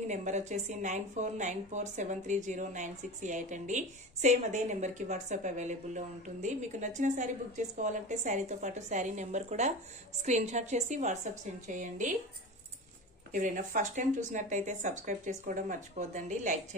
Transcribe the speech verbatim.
Number వచ్చేసి nine four nine four seven three zero nine six eight అండి. Same అదే number కి WhatsApp available లో ఉంటుంది. మీకు నచ్చిన శారీ బుక్ చేసుకోవాలంటే శారీతో పాటు శారీ నెంబర్ కూడా స్క్రీన్ షాట్ చేసి వాట్సాప్ సెండ్ చేయండి. ఎవరైనా ఫస్ట్ టైం చూసినట్టయితే సబ్స్క్రైబ్ చేసుకోవడం మర్చిపోద్దండి. లైక్